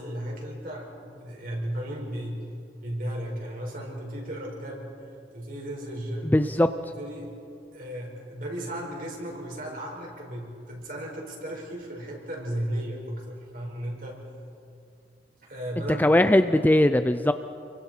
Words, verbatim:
الحاجات اللي انت يعني الدوبامين بي- بيديها لك، يعني مثلا تبتدي تقرا كتاب، تبتدي تنزل الجيم، بالظبط. تبتدي آه، ده بيساعد جسمك وبيساعد عقلك، بت- بتساعد ان انت تسترخي في الحته الذهنيه اكتر، فاهم ان انت آه، انت بدل ما كواحد بتهدى بالظبط.